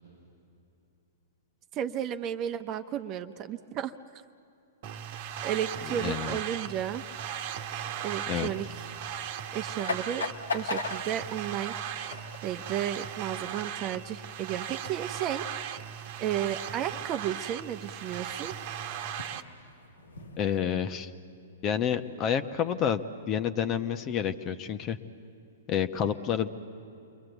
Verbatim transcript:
Sebzeyle meyveyle bağ kurmuyorum tabii ki. Elektronik olunca elektronik evet. eşyaları o şekilde online de mağazadan tercih ediyorum. Peki şey e, ayakkabı için ne düşünüyorsun? Ee, yani ayakkabı da yine denenmesi gerekiyor çünkü e, kalıpları